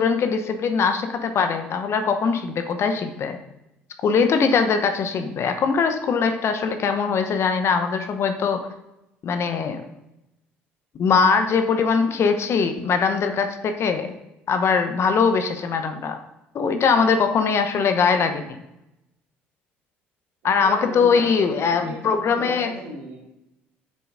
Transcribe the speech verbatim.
স্টুডেন্টকে ডিসিপ্লিন না শেখাতে পারেন তাহলে আর কখন শিখবে, কোথায় শিখবে? স্কুলেই তো টিচারদের কাছে শিখবে। এখনকার স্কুল লাইফটা আসলে কেমন হয়েছে জানি না, আমাদের সময় তো মানে মার যে পরিমাণ খেয়েছি ম্যাডামদের কাছ থেকে, আবার ভালোও বেসেছে ম্যাডামরা, তো ওইটা আমাদের কখনোই আসলে গায়ে লাগেনি। আর আমাকে তো ওই প্রোগ্রামে